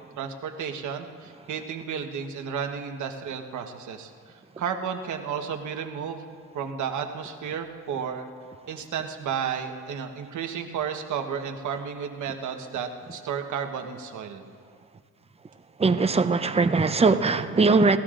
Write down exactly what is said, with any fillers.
transportation, heating buildings, and running industrial processes. Carbon can also be removed from the atmosphere, for instance, by you know, increasing forest cover and farming with methods that store carbon in soil. Thank you so much for that. So we already